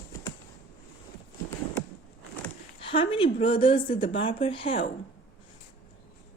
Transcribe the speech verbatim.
How many brothers did the barber have?